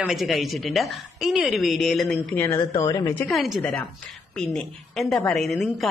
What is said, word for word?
വെച്ച് കഴിച്ചിട്ടുണ്ട്. ഇനി ഒരു വീഡിയോയിൽ നിങ്ങൾക്ക് ഞാനത് തോരൻ വെച്ച് കാണിച്ചു തരാം. പിന്നെ എന്താ പറയുന്നത്, നിങ്ങൾക്ക്